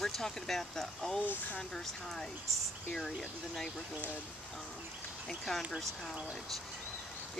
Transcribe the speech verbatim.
We're talking about the old Converse Heights area, the neighborhood, um, and Converse College.